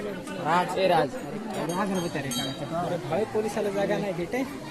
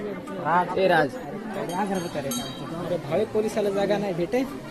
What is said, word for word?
राज राज भावे पोलिसाला जागा नाही भेटे